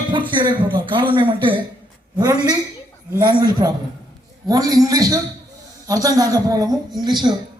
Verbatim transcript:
పూర్తి చేయలేకపోతాం. కారణం ఏమంటే only language problem, only English అర్థం కాకపోవడము, ఇంగ్లీషు